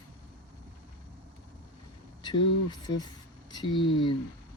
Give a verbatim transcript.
two fifteen.